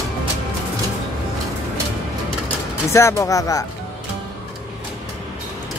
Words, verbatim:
Isa po, kaka.